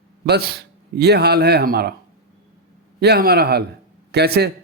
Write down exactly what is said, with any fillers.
बस ये हाल है हमारा, ये हमारा हाल है। कैसे?